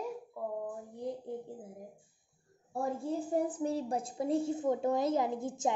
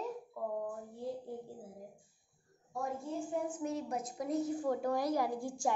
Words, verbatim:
और ये एक इधर है। और ये फ्रेंड्स मेरी बचपने की फ़ोटो है, यानी कि